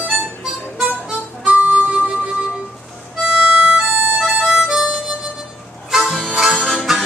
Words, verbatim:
(no speech)